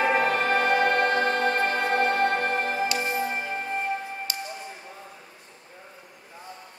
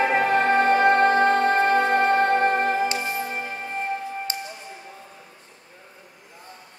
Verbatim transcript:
(no speech)